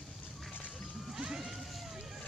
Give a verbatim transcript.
(no speech)